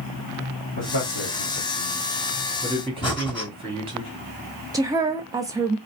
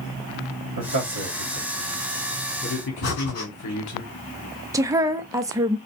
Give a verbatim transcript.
But that's it. Would it be convenient for you to... To her, as her